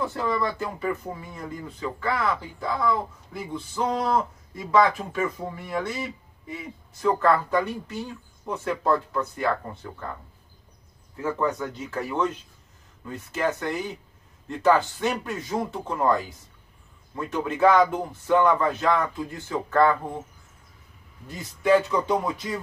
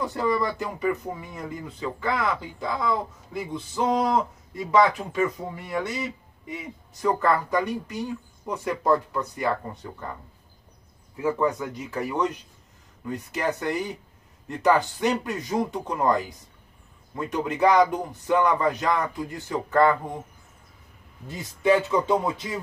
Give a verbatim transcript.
Você vai bater um perfuminho ali no seu carro e tal, liga o som e bate um perfuminho ali e seu carro está limpinho, você pode passear com o seu carro. Fica com essa dica aí hoje. Não esquece aí de estar sempre junto com nós. Muito obrigado. Sam Lava Jato, de seu carro, de estética automotiva.